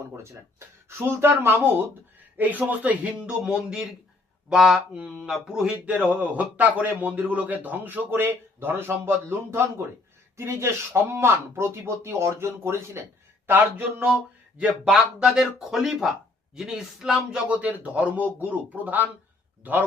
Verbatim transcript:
করেছিলেন। সুলতান মাহমুদ এই সমস্ত হিন্দু মন্দির বা পুরোহিতদের হত্যা করে মন্দিরগুলোকে ধ্বংস করে ধনসম্পদ লুণ্ঠন করে তিনি যে সম্মান প্রতিপত্তি অর্জন করেছিলেন, তার জন্য যে বাগদাদের খলিফা, যিনি ইসলাম জগতের ধর্মগুরু, প্রধান ধর্ম